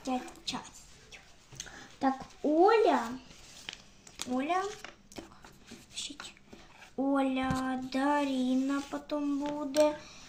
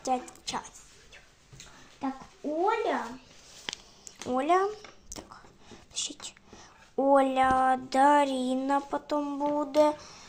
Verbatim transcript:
часть. Так, Оля. Оля. Так, пишіть. Оля, Дарина потом буде.